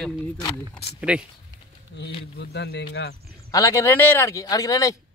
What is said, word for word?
అలాగే రెండే ఆడికి ఆడికి రెండే